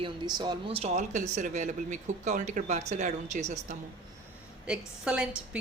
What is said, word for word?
ఉంది. So almost all colours are available. మీకు hook కావాలంటే ఇక్కడ బ్యాక్ సైడ్ యాడ్ ఆన్ చేసేస్తాము. ఎక్సలెంట్